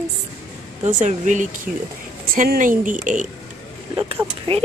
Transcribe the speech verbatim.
Those are really cute. ten ninety-eight. Look how pretty.